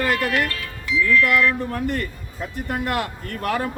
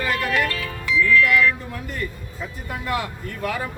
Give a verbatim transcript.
నూట రెండు మంది ఖచ్చితంగా ఈ వారం